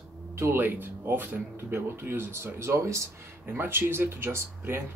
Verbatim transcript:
too late often to be able to use it. So it's always and much easier to just preempt